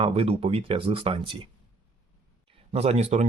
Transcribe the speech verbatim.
виду повітря з станції. На задній стороні